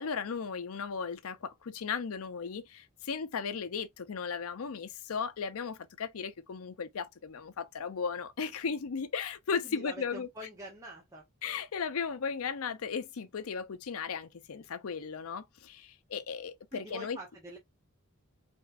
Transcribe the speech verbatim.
Allora noi una volta qua cucinando noi, senza averle detto che non l'avevamo messo, le abbiamo fatto capire che comunque il piatto che abbiamo fatto era buono e quindi poi si Quindi l'avete poteva un po' ingannata. e l'abbiamo un po' ingannata e si poteva cucinare anche senza quello, no, e e Quindi perché voi noi fate delle